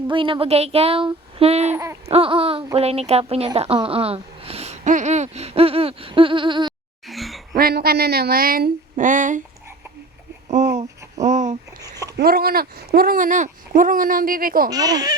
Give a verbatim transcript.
Boy na bagay ikaw? Hmm? Oo, kulay ni kapo niya ta. Oo. Mm-mm, mm-mm, mm-mm. Mano ka na naman? Ha? Oo, oo. Ngurong ano, ngurong ano, ngurong ano ang bibi ko. Ngurong.